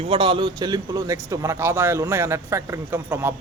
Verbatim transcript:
ఇవ్వడాలు చెల్లింపులు నెక్స్ట్ మనకు ఆదాయాలు ఉన్నాయా net factor income from up